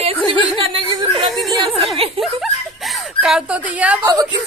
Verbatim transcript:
Test reveal करने की जरूरत ही नहीं है असल में। कर तो दिया।